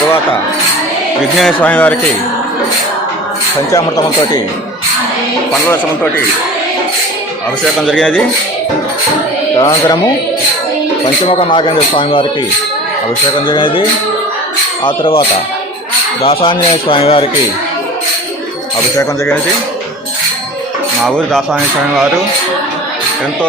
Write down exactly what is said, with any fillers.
తర్వాత విఘ్నేశ్వర స్వామి వారికి పంచామృతములతో పండ్ల రసంతో అభిషేకం జరిగినది. అనంతరము పంచముఖ నాగేంద్ర స్వామి వారికి అభిషేకం జరిగినది. ఆ తర్వాత దాసాంజనేయ స్వామి వారికి అభిషేకం జరిగినది. మా ఊరి దాసాంజనేయ స్వామి వారు ఎంతో